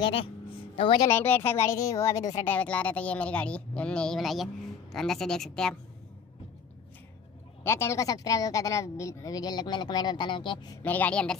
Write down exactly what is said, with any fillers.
ये थे तो वो जो नाइन टू एट फाइव गाड़ी थी वो अभी दूसरा ड्राइवर चला रहा था। ये मेरी गाड़ी जो नई बनाई है, तो अंदर से देख सकते हैं आप। यार चैनल को सब्सक्राइब कर देना, वीडियो लग मैंने कमेंट में बताना कि मेरी गाड़ी अंदर से